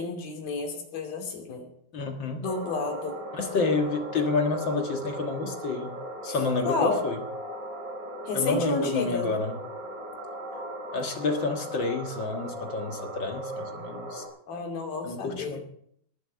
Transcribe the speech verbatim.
Disney, essas coisas assim, né? Uhum. Dublado. Mas teve, teve uma animação da Disney que eu não gostei. Só não lembro qual, qual foi. Recente ou antiga? Agora. Acho que deve ter uns três anos, quatro anos atrás, mais ou menos. Ah, eu não vou saber.